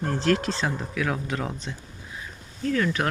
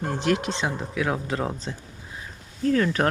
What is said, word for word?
Nie, dzieci są dopiero w drodze. Nie wiem, czy